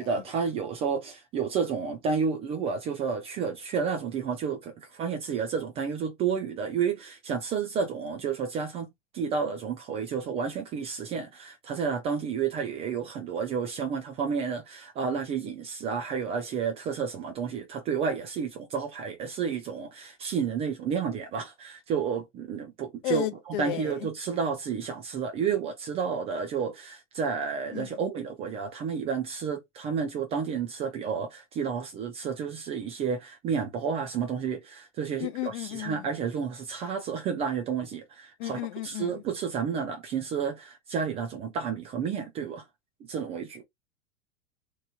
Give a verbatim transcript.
的，他有时候有这种担忧，如果就说去了去了那种地方，就发现自己的这种担忧是多余的，因为想吃这种就是说家常地道的这种口味，就是说完全可以实现他在那当地，因为他也有很多就相关他方面的啊、呃、那些饮食啊，还有那些特色什么东西，他对外也是一种招牌，也是一种吸引人的一种亮点吧。就嗯不就呃，不用担心就就对，吃不到自己想吃的，因为我知道的就在那些欧美的国家，他们一般吃他们就当地人吃的比较地道食，吃的就是一些面包啊什么东西，这些比较嗯嗯嗯西餐，而嗯且用的是叉子那些东西，好像嗯嗯不吃不嗯嗯。吃咱们那的平时家里那种大米和面，对吧？这种为主。